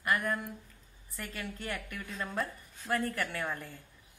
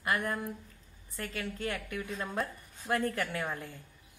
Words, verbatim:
आज हम सेकंड की एक्टिविटी नंबर वन ही करने वाले हैं।